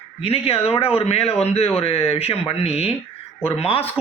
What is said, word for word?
இன்றைக்கி அதோட ஒரு மேலே வந்து ஒரு விஷயம் பண்ணி ஒரு மாஸ்க்